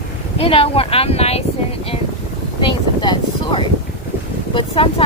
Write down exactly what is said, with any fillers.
you know, where I'm nice and, and things of that sort. But sometimes